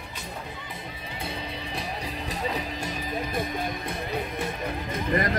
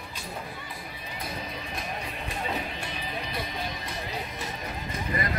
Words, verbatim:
Yeah.